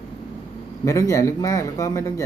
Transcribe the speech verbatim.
ไม่ต้องแหย่ลึกมากแล้วก็ไม่ต้อง